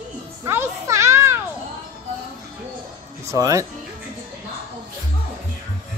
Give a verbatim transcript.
I saw it. You saw it?